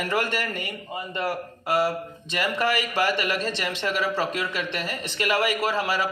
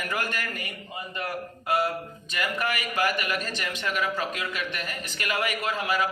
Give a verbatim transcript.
Enrol their name on the jam का एक बात अलग है, जैम से अगर आप प्रोक्योर करते हैं। इसके अलावा एक और हमारा